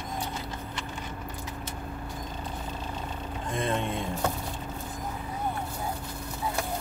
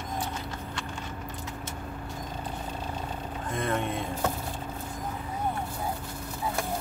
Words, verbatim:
Hell yeah.